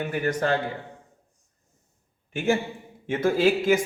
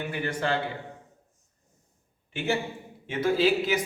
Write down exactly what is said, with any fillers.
के जैसा आ गया। ठीक है, ये तो एक केस